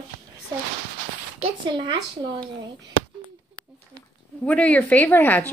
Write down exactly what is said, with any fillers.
So get some hatchimals in it. What are your favorite hatchimals?